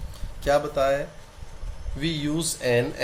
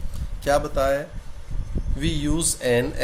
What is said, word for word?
क्या बताया? We use an